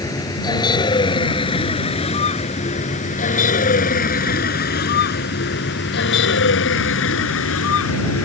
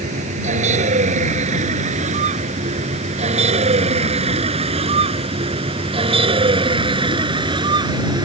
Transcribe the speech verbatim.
(no speech)